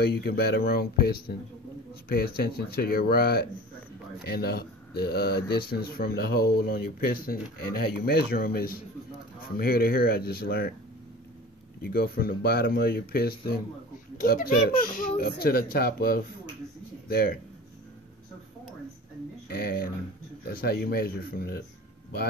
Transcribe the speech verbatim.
You can buy the wrong piston. Just pay attention to your rod and the, the uh, distance from the hole on your piston, and how you measure them is from here to here. I just learned you go from the bottom of your piston up to up to the top of there, and that's how you measure from the bottom.